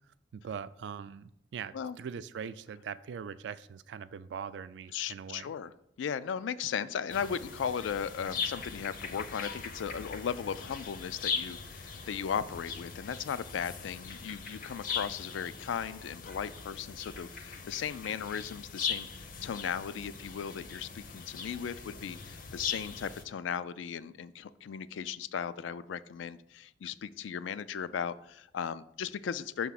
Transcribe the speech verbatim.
But, um, yeah, Well, through this rage, that that fear of rejection's kinda been bothering me sh in a way. sure. Yeah, no, it makes sense, I and I wouldn't call it a, um, something you have to work on. I think it's a a level of humbleness that you that you operate with, and that's not a bad thing. You you you come across as a very kind and polite person, so the the same mannerisms, the same tonality, if you will, that you're speaking to me with would be the same type of tonality and and co communication style that I would recommend you speak to your manager about, um, just because it's very